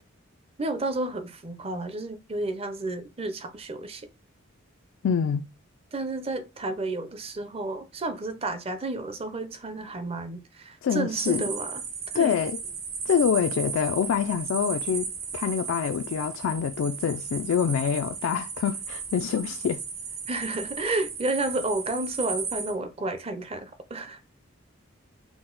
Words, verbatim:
没有到时候很浮夸啦，就是有点像是日常休闲。嗯，但是在台北有的时候，虽然不是大家，但有的时候会穿的还蛮正正式式，的嘛。对，对，这个我也觉得。我本来想说我去看那个芭蕾舞剧要穿的多正式，结果没有，大家都很休闲。比较像是哦，我刚吃完饭，那我过来看看好了。